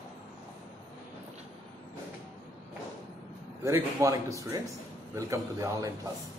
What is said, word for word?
Very good morning to students. Welcome to the online class.